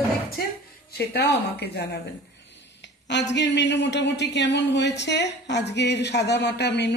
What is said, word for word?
দেখছেন সেটাও আমাকে জানাবেন। আজকের মেনু মোটামুটি কেমন হয়েছে? আজকের সাদা মাটা মেনু